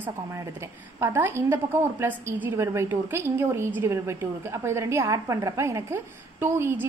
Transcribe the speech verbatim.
Common எடுத்துட்டேன். பார்த்தா இந்த பக்கம் ஒரு பிளஸ் இஜி டிவைட் பை டூ இருக்கு, இங்கே ஒரு இஜி டிவைட் பை டூ இருக்கு. அப்போ இது ரெண்டையும் ஆட் பண்ணுறப்ப எனக்கு டூ இஜி